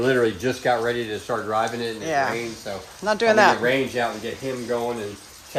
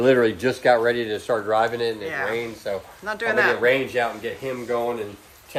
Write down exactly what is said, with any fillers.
Literally just got ready to start driving it and yeah. it rained, so not doing I'll that. Get range out and get him going and